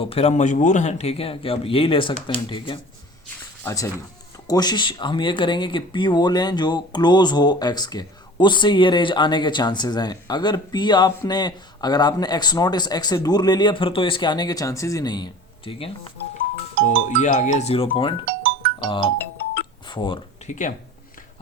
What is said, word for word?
तो फिर हम मजबूर हैं, ठीक है, कि अब यही ले सकते हैं, ठीक है। अच्छा जी, तो कोशिश हम ये करेंगे कि P वो लें जो क्लोज हो X के, उससे ये रेंज आने के चांसेस हैं। अगर P आपने अगर आपने एक्स नॉट इस X से दूर ले लिया फिर तो इसके आने के चांसेस ही नहीं है, ठीक है। तो ये आ गया ज़ीरो पॉइंट फोर, ठीक है।